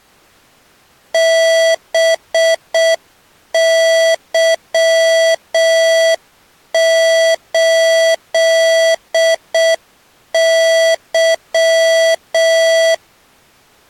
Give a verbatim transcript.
(no speech)